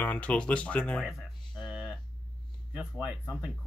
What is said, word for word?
on tools listed in there. What is it? Uh, just white. Something cool.